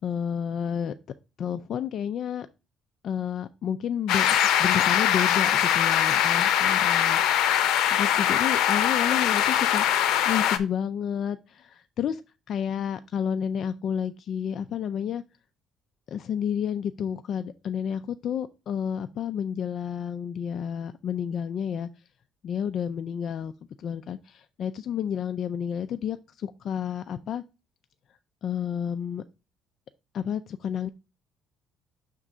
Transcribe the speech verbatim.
Eee, te telepon kayaknya, eee, mungkin be bentukannya beda gitu ya kalau sekarang, gitu. Jadi awalnya memang nenek itu suka, "Wah sedih banget." Terus kayak kalau nenek aku lagi, apa namanya, eee, sendirian gitu kad nenek aku tuh, eee, apa, menjelang dia meninggalnya ya, dia udah meninggal kebetulan kan. Nah itu tuh menjelang dia meninggal itu dia suka, apa, mmm, apa, suka nang